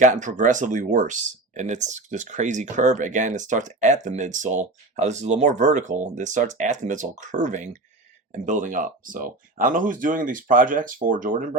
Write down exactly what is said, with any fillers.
gotten progressively worse. And it's this crazy curve. Again, it starts at the midsole. How this is a little more vertical. This starts at the midsole, curving and building up. So I don't know who's doing these projects for Jordan Brand.